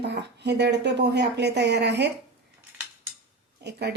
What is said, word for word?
पहा, हे दडपे पोहे आपले तयार आहेत. एका